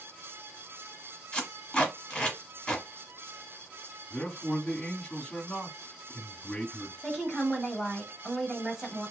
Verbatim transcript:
Therefore the angels are not in greater. They can come when they like, only they mustn't want